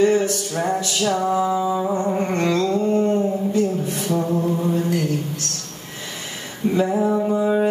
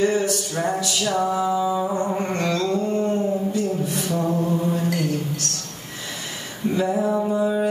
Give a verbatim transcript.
Distraction, beautiful memories.